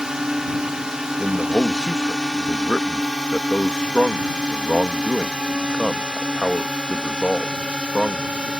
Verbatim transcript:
In the Holy Sutras, it is written that those strongest in wrongdoing come by power to dissolve strongest